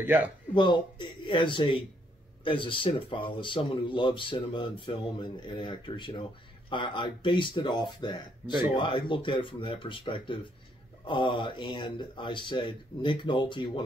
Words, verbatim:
Yeah. Well, as a as a cinephile, as someone who loves cinema and film and, and actors, you know, I, I based it off that. There so I looked at it from that perspective, uh, and I said, Nick Nolte, one